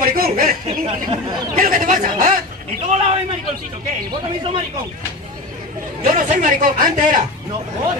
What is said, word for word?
Maricón, ¿eh? ¿Qué es lo que te pasa? ¿Ah? ¿Y cómo la ves, mariconcito? ¿Qué? ¿Vos también sos maricón? Yo no soy maricón, antes era. No,